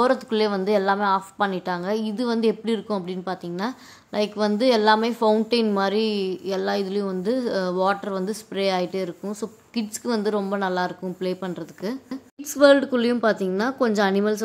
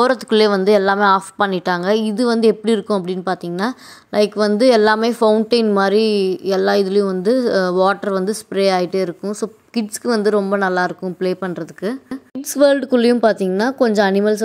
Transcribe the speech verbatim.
போகிறதுக்குள்ளே வந்து எல்லாமே ஆஃப் பண்ணிட்டாங்க. இது வந்து எப்படி இருக்கும் அப்படின்னு பார்த்தீங்கன்னா, லைக் வந்து எல்லாமே ஃபவுண்டெயின் மாதிரி எல்லா இதுலேயும் வந்து வாட்டர் வந்து ஸ்ப்ரே ஆகிட்டே இருக்கும். ஸோ கிட்ஸ்க்கு வந்து ரொம்ப நல்லாயிருக்கும் ப்ளே பண்ணுறதுக்கு. கிட்ஸ் வேர்ல்டுக்குள்ளேயும் பார்த்தீங்கன்னா கொஞ்சம் அனிமல்ஸ்